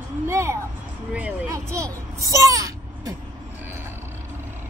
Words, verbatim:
Smell. Really? I say, yeah.